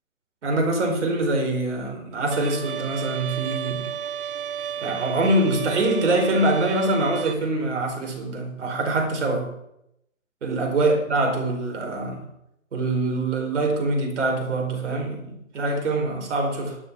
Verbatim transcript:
عندك مثلا فيلم زي آه، عسل اسود ده مثلا، في يعني عمر مستحيل تلاقي فيلم اجنبي مثلا معمول زي فيلم عسل اسود ده او حاجه حتى شبه الاجواء بتاعته وال آه، واللايت كوميدي بتاعته برضه، فاهم؟ في حاجات كده صعب تشوفها.